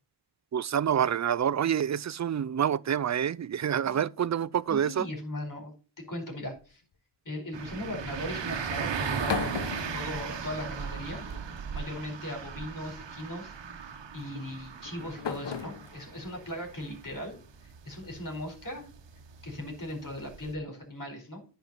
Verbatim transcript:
Gusano barrenador. Oye, ese es un nuevo tema, ¿eh? A ver, cuéntame un poco de Sí, eso. hermano, te cuento, mira, el, el gusano barrenador es una plaga que llega a todo, toda la ganadería, mayormente a bovinos, equinos y chivos y todo eso, ¿no? Es, es una plaga que literal es, un- es una mosca que se mete dentro de la piel de los animales, ¿no?